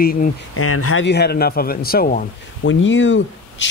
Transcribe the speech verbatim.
eaten, and have you had enough of it, and so on. When you